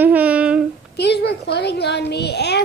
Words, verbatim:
Mm-hmm. He's recording on me and